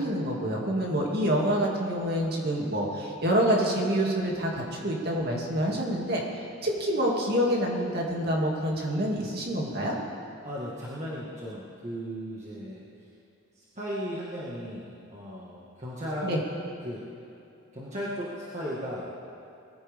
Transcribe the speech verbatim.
하는 거고요. 그러면 뭐 이 영화 같은 경우에는 지금 뭐 여러 가지 재미 요소를 다 갖추고 있다고 말씀을 하셨는데 특히 뭐 기억에 남는다든가 뭐 그런 장면이 있으신 건가요? 아 네. 장면이 있죠. 그 이제 스파이 한 명이 어 경찰 네. 그 경찰 쪽 스파이가